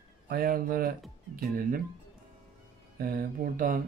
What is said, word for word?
ayarlara gelelim. Ee, buradan